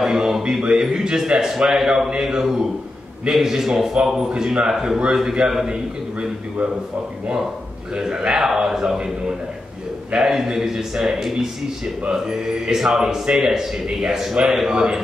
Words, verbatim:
you wanna be. But if you just that swag out nigga who niggas just gonna fuck with because you know how to put words together, then you can really do whatever the fuck you want. Because a lot of artists out here doing that. Yeah. A lot of these niggas just saying A B C shit, but yeah, yeah, yeah. It's how they say that shit. They got swag with it.